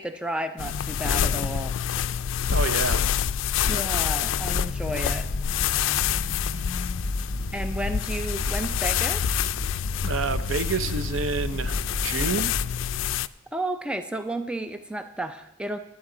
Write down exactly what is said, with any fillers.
the drive not too bad at all. Oh yeah. Yeah, I enjoy it. And when do you, when's Vegas? Uh, Vegas is in June. Oh, okay, so it won't be, it's not the, it'll